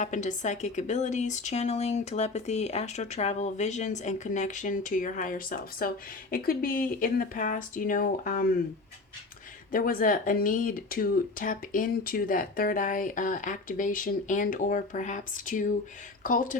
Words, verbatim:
Tap into psychic abilities, channeling, telepathy, astral travel, visions, and connection to your higher self. So it could be in the past, you know, um, there was a, a need to tap into that third eye uh, activation, and or perhaps to cultivate